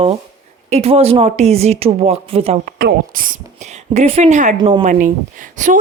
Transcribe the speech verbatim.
It was not easy to walk without clothes. Griffin had no money, so